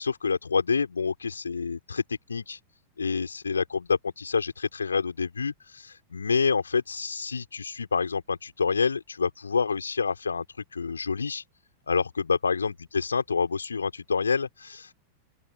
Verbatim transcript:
Sauf que la trois D, bon OK, c'est très technique et c'est la courbe d'apprentissage est très, très raide au début. Mais en fait, si tu suis par exemple un tutoriel, tu vas pouvoir réussir à faire un truc, heu, joli. Alors que, bah, par exemple du dessin, tu auras beau suivre un tutoriel